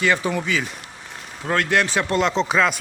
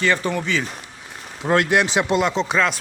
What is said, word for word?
Такий автомобіль. Пройдемося по лакокрасу.